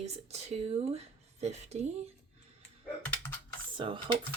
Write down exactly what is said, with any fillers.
two fifty. So hopefully